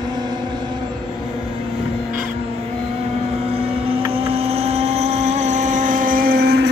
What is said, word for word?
(no speech)